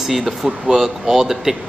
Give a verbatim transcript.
see the footwork or the technique